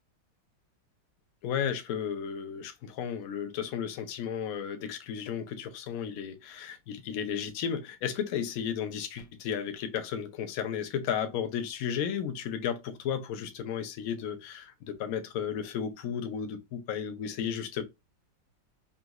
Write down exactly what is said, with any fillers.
Ouais, je peux, heu, je comprends le de toute façon, le sentiment, heu, d'exclusion que tu ressens, il est il il est légitime. Est-ce que tu as essayé d'en discuter avec les personnes concernées? Est-ce que tu as abordé le sujet ou tu le gardes pour toi, pour justement essayer de de pas mettre, heu, le feu aux poudres ou de ou pas ou essayer juste